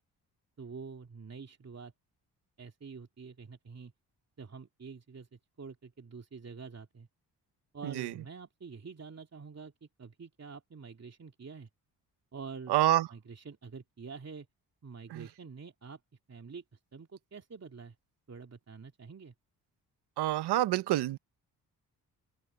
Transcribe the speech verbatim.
तो वो नई शुरुआत ऐसे ही होती है कहीं न कहीं जब हम एक जगह से छोड़ कर के दूसरी जगह जाते हैं। और जी। मैं आपसे यही जानना चाहूँगा कि कभी क्या आपने माइग्रेशन किया है? और अ, माइग्रेशन अगर किया है, माइग्रेशन ने आपकी फैमिली कस्टम को कैसे बदला है? थोड़ा बताना चाहेंगे? अ, हाँ, बिल्कुल।